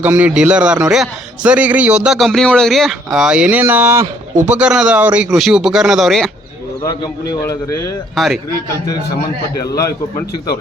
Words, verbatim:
Company dealer ಅದಾರ ನೋಡ್ರಿ sir. ಈಗ ರೀ ಯೋಧಾ ಕಂಪ್ನಿ ಒಳಗೆ ರೀ ಏನೇನು ಉಪಕರಣ ಅದಾವ ರೀ, ಕೃಷಿ ಉಪಕರಣ ಅದಾವ ರೀ ಯೋಧಾ ಕಂಪ್ನಿ ಒಳಗೆ ರೀ? ಹಾಂ ರೀ, ಅಗ್ರಿಕಲ್ಚರ್ಗೆ ಸಂಬಂಧಪಟ್ಟ ಎಲ್ಲ ಇಕ್ವಿಪ್ಮೆಂಟ್ ಸಿಗ್ತಾವ್ರಿ.